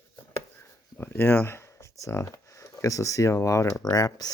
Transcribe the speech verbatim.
But yeah, it's uh, I guess we'll see a lot of wraps